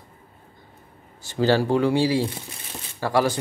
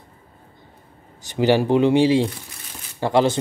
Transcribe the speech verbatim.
sembilan puluh mili. Nah kalau